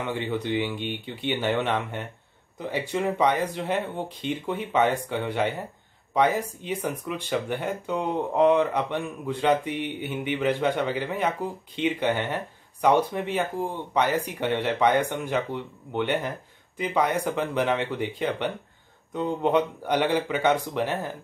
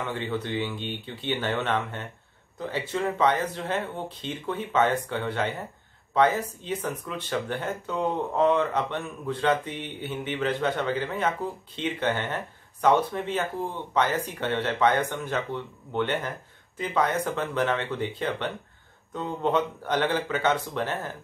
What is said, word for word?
सामग्री होती होंगी, क्योंकि ये नयो नाम है। तो एक्चुअल में पायस जो है वो खीर को ही पायस कहो जाए है। पायस ये संस्कृत शब्द है, तो और अपन गुजराती, हिंदी, ब्रजभाषा वगैरह में याकू खीर कहे हैं। साउथ में भी याकू पायस ही कहे जाए, पायसम जाकू बोले हैं। तो ये पायस अपन बनावे को देखिए अपन, तो बहुत अलग अलग प्रकार से बने हैं।